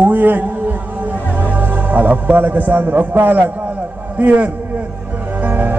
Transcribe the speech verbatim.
وياك على عقبالك يا سامر، عقبالك كثير.